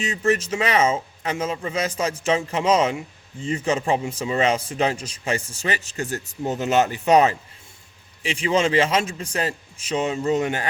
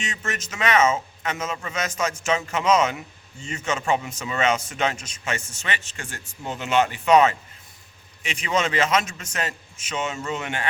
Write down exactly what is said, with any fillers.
you bridge them out and the reverse lights don't come on, you've got a problem somewhere else. So don't just replace the switch, because it's more than likely fine. If you want to be one hundred percent sure and ruling it